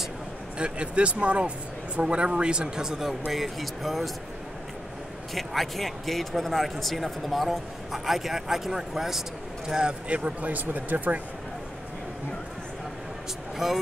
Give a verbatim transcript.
If this model, for whatever reason, because of the way he's posed, can't, I can't gauge whether or not I can see enough of the model, I, I, I can request to have it replaced with a different pose